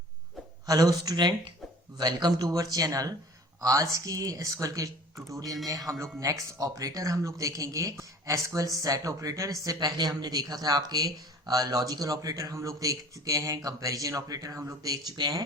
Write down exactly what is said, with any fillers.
Hello student, welcome to our channel. आज की SQL के ट्यूटोरियल में हम लोग नेक्स्ट ऑपरेटर हम लोग देखेंगे एसक्यूएल सेट ऑपरेटर। इससे पहले हमने देखा था आपके लॉजिकल ऑपरेटर हम लोग देख चुके हैं, कंपैरिजन ऑपरेटर हम लोग देख चुके हैं।